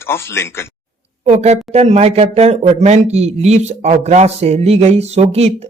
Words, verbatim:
of Lincoln. O captain my captain, woodman की leaves of grass से ली गई शोकित